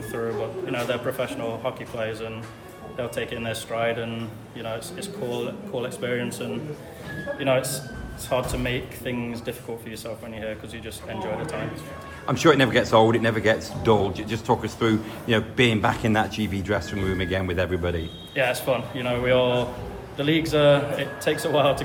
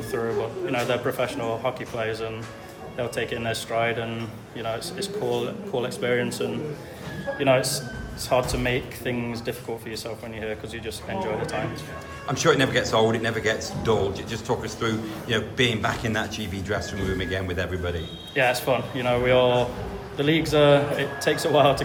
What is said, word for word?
through, but you know, they're professional hockey players and they'll take it in their stride, and you know, it's it's cool cool experience, and you know, it's it's hard to make things difficult for yourself when you're here because you just enjoy the time. I'm sure it never gets old, it never gets dull. Just talk us through, you know, being back in that G V dressing room again with everybody. Yeah, it's fun. You know, we all the leagues are. It takes a while to